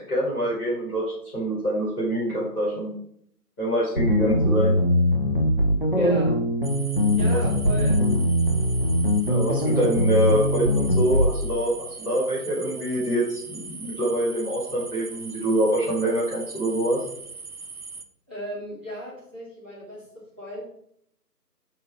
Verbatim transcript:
Gerne mal gehen und dort schon sozusagen das Vergnügen gehabt, da schon mehrmals hingegangen zu sein. Ja, ja, voll. Ja, was mit deinen äh, Freunden und so? Hast du, da, hast du da welche irgendwie, die jetzt mittlerweile im Ausland leben, die du aber schon länger kennst oder sowas? Ähm, ja, tatsächlich meine beste Freundin.